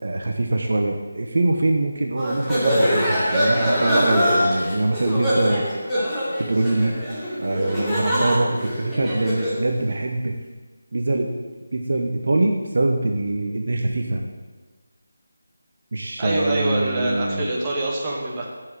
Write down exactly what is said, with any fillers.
آه، خفيفه شويه. فين وفين ممكن اه ممكن اجرب يعني. انا مثلا جبت بيبروني آه، لما موقف الخفيفه بجد بحب بيتزا البيتزا الايطالي بسبب ال- ان هي خفيفه، مش ايوه ايوه ال- الاكل آه، الايطالي اصلا بيبقى